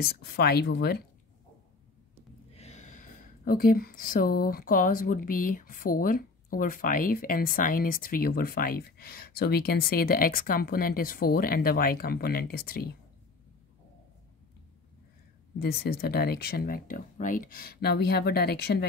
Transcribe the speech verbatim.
is five over. Okay, so cos would be four over five and sine is three over five. So we can say the x component is four and the y component is three. This is the direction vector, right? Now we have a direction vector